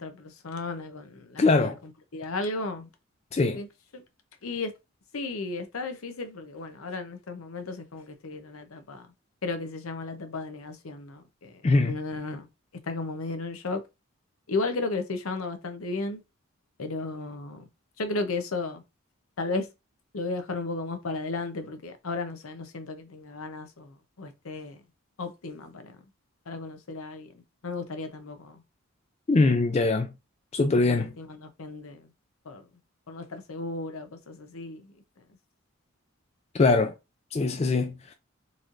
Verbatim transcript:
otra persona con la claro. de compartir algo. Sí. Y, y sí, está difícil porque, bueno, ahora en estos momentos es como que estoy en una etapa, creo que se llama la etapa de negación, ¿no? Que no, no, no, no, está como medio en un shock. Igual creo que lo estoy llevando bastante bien, pero yo creo que eso tal vez lo voy a dejar un poco más para adelante porque ahora no sé, no siento que tenga ganas o, o esté óptima para, para conocer a alguien. No me gustaría tampoco mm, ya, ya, súper bien. Estimando gente por, por no estar segura o cosas así. ¿Viste? Claro, sí, sí, sí.